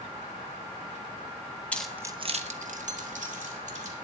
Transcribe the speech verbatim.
(no speech)